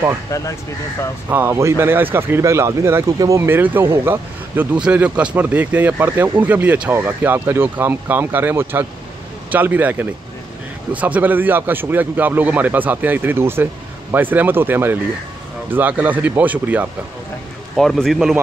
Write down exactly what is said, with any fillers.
पहला एक्सपीरियंस था। हाँ वही मैंने कहा इसका फीडबैक लाजमी देना, क्योंकि वो मेरे लिए तो होगा, जो दूसरे जो कस्टमर देखते हैं या पढ़ते हैं उनके लिए अच्छा होगा कि आपका जो काम काम कर रहे हैं वो अच्छा चल भी रहा है कि नहीं। तो सबसे पहले तो जी आपका शुक्रिया, क्योंकि आप लोग हमारे पास आते हैं इतनी दूर से, बाइस रहमत होते हैं हमारे लिए। जज़ाकल्लाह सर जी, बहुत शुक्रिया आपका। और मज़ीद मालूम